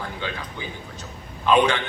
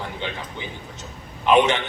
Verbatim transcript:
하는 걸 갖고 있는 거죠. 아우라는